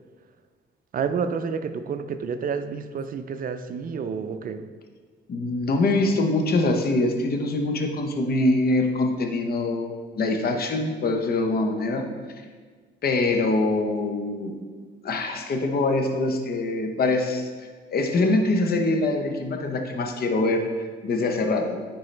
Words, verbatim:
¿Hay alguna otra serie que tú, con- que tú ya te hayas visto así, que sea así o, o qué? No me he visto muchas así, es que yo no soy mucho de consumir contenido live action, por decirlo de alguna manera, pero ah, es que tengo varias cosas que, varias, especialmente esa serie, la de Breaking Bad, es la que más quiero ver desde hace rato.